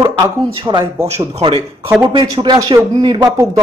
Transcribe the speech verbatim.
আগুন ছড়ায় বসত ঘরে। খবর পেয়ে ছুটে আসে অগ্নি নির্বাপক